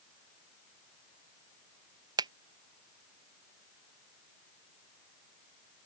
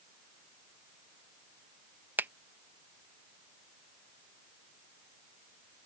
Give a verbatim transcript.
(no speech)